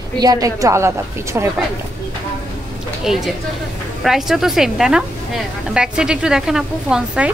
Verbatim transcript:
ইয়াটা একটু আলাদা, পিছনের পার্টটা। এই যে প্রাইসটা তো সেম তাই না? হ্যাঁ। ব্যাক সাইড একটু দেখেন আপু, ফ্রন্ট সাইড